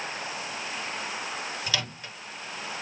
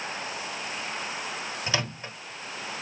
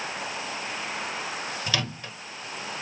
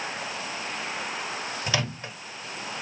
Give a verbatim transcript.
(no speech)